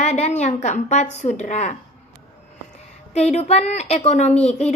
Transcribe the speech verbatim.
Dan yang keempat, sudra. Kehidupan ekonomi.